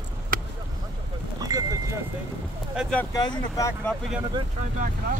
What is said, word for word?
You get the G S A. Heads up, guys. I'm going to back it up again a bit. Try and back it up.